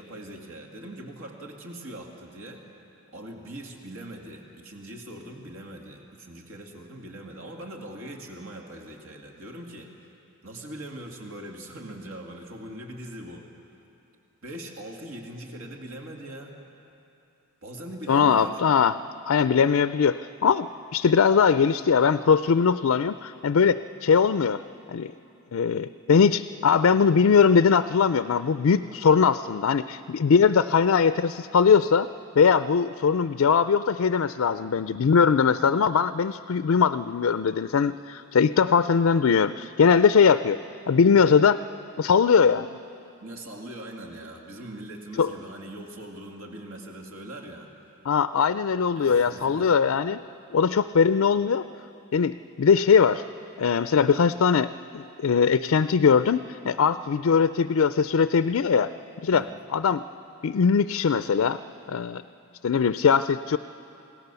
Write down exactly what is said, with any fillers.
yapay zekaya. Dedim ki bu kartları kim suya attı diye. Abi bir bilemedi. İkinciyi sordum bilemedi. Üçüncü kere sordum bilemedi. Ama ben de dalga geçiyorum ha yapay zekayla. Diyorum ki nasıl bilemiyorsun böyle bir sorunun cevabını? Çok ünlü bir dizi bu. Beş, altı, yedinci kere de bilemedi ya. Bazen de bilemiyor. Ha, aynen bilemeyebiliyor. Ama işte biraz daha gelişti ya. Ben Pro sürümünü kullanıyorum. Yani böyle şey olmuyor. Hani e, ben hiç Aa, ben bunu bilmiyorum dediğini hatırlamıyorum. Yani bu büyük sorun aslında. Hani bir yerde kaynağı yetersiz kalıyorsa veya bu sorunun bir cevabı yoksa şey demesi lazım bence. Bilmiyorum demesi lazım ama bana, ben hiç duymadım bilmiyorum dediğini. Sen mesela ilk defa senden duyuyorum. Genelde şey yapıyor. Bilmiyorsa da sallıyor ya. Ne sallıyor aynen ya. Bizim milletimiz Çok... gibi hani yol sorduğunda bilmese de söyler ya. Ha aynen öyle oluyor ya. Sallıyor yani. O da çok verimli olmuyor. Yani bir de şey var. Ee, mesela birkaç tane e, eklenti gördüm. E, art video üretebiliyor, ses üretebiliyor ya. Mesela adam bir ünlü kişi mesela e, işte ne bileyim siyasetçi